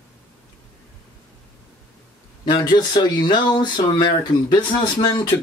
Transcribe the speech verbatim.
Now, just so you know, some American businessmen took